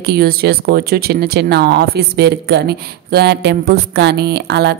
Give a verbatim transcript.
Use చేసుకోవచ్చు. చిన్న చిన్న ఆఫీస్ వేర్కి కానీ టెంపుల్స్ కానీ అలాగ